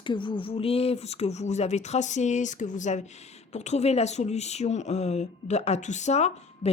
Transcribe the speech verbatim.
ce que vous voulez, ce que vous avez tracé, ce que vous avez... Pour trouver la solution euh, de, à tout ça, ben,